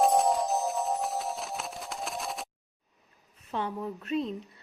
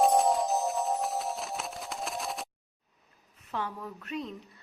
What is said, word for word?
Farmer Green